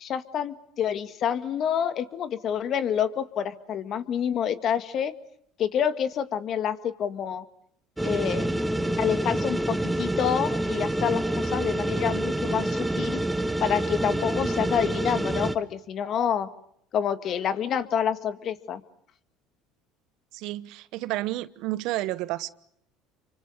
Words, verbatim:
ya están teorizando, es como que se vuelven locos por hasta el más mínimo detalle, que creo que eso también la hace como eh, alejarse un poquitito y hacer las cosas de manera mucho más sutil para que tampoco se haga adivinando, ¿no? Porque si no, como que le arruinan toda la sorpresa. Sí, es que para mí mucho de lo que pasó